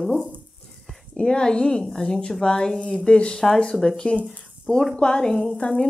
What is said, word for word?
E aí, a gente vai deixar isso daqui por quarenta minutos.